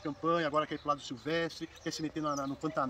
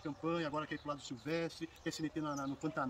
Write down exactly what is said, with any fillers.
campanha, agora quer ir pro lado do Silvestre, quer se meter no, no Pantanal.